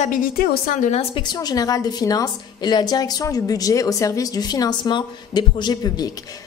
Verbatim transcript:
Stabilité au sein de l'Inspection générale des finances et la direction du budget au service du financement des projets publics.